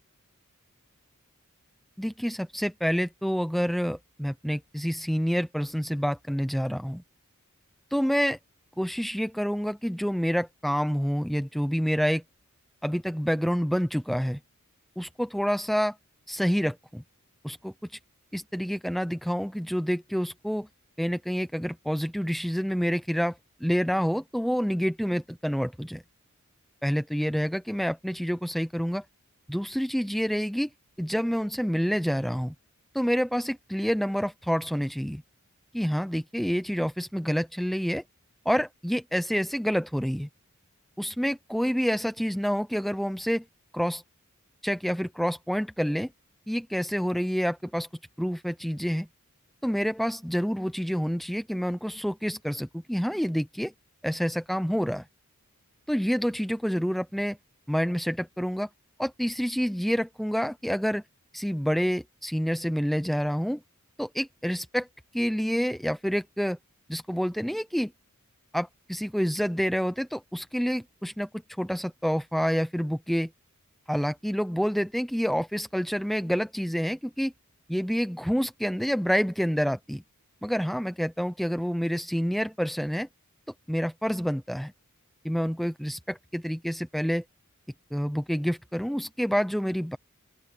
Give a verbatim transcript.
देखिए, सबसे पहले तो अगर मैं अपने किसी सीनियर पर्सन से बात करने जा रहा हूँ, तो मैं कोशिश ये करूँगा कि जो मेरा काम हो या जो भी मेरा एक अभी तक बैकग्राउंड बन चुका है, उसको थोड़ा-सा सही रखूँ। उसको कुछ इस तरीके का ना दिखाऊँ कि जो देख के उसको कहीं न कहीं एक अगर पॉज़िटिव डिसीज़न में मेरे खिलाफ लेना हो, तो वो नेगेटिव में त कन्वर्ट हो जाए। पहले तो ये रहेगा कि मैं अपनी चीज़ों को सही करूँगा। दूसरी चीज़ ये रहेगी कि जब मैं उनसे मिलने जा रहा हूँ, तो मेरे पास एक क्लियर नंबर ऑफ थॉट्स होने चाहिए कि हाँ, देखिए ये चीज़ ऑफ़िस में गलत चल रही है और ये ऐसे-ऐसे गलत हो रही है। उसमें कोई भी ऐसा चीज़ ना हो कि अगर वो हमसे क्रॉस चेक या फिर क्रॉस पॉइंट कर लें कि ये कैसे हो रही है, आपके पास कुछ प्रूफ़ है, चीज़ें हैं, तो मेरे पास ज़रूर वो चीज़ें होनी चाहिए कि मैं उनको शोकेस कर सकूँ कि हाँ, ये देखिए ऐसा-ऐसा काम हो रहा है। तो ये दो चीज़ों को ज़रूर अपने माइंड में सेटअप करूँगा और तीसरी चीज़ ये रखूँगा कि अगर किसी बड़े सीनियर से मिलने जा रहा हूँ, तो एक रिस्पेक्ट के लिए या फिर एक जिसको बोलते नहीं है कि आप किसी को इज़्ज़त दे रहे होते, तो उसके लिए कुछ ना कुछ छोटा-सा तोहफ़ा या फिर बुके। हालाँकि लोग बोल देते हैं कि ये ऑफ़िस कल्चर में गलत चीज़ें हैं क्योंकि ये भी एक घूस के अंदर या ब्राइब के अंदर आती है। मगर हाँ, मैं कहता हूँ कि अगर वो मेरे सीनियर पर्सन हैं, तो मेरा फ़र्ज़ बनता है कि मैं उनको एक रिस्पेक्ट के तरीके से पहले एक बुके गिफ्ट करूँ, उसके बाद जो मेरी बा